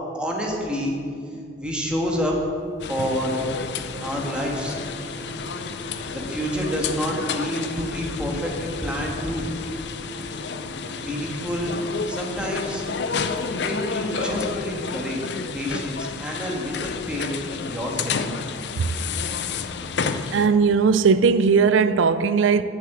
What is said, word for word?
honestly we shows up for our lives. The future does not need to be perfectly planned to meaningful. Sometimes it will just need courage, patience, and a little faith in yourself. And you know, sitting here and talking like